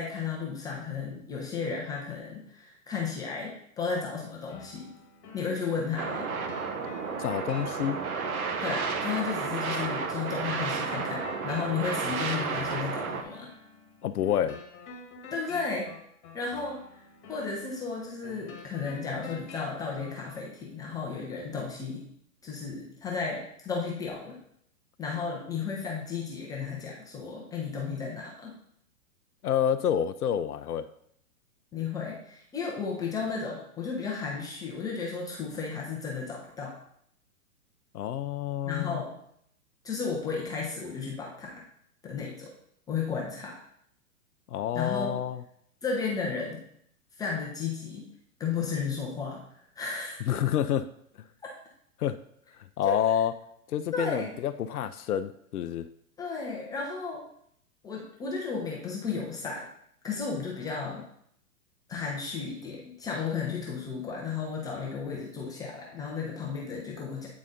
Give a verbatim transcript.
看到路上可能有些人他可能看起来不知道在找什么东西，你会去问他吗？找东西？对，因为这只是就是就是东西看看看，然后你会直接就是拿出来找他吗？哦，不会，对不对？然后或者是说就是可能假如说你到到一间咖啡厅，然后有一个人东西就是他在东西掉了，然后你会非常积极的跟他讲说，哎，你东西在哪吗？呃，这我这我还会。你会，因为我比较那种，我就比较含蓄，我就觉得说，除非他是真的找不到，哦，然后就是我不会一开始我就去帮他的那种，我会观察，哦，然后这边的人非常的积极跟陌生人说话，哦，就这边的比较不怕生，是不是？对，然后我我就觉得我们也不是不友善，可是我们就比较含蓄一点，像我可能去图书馆，然后我找了一个位置坐下来，然后那个旁边的人就跟我讲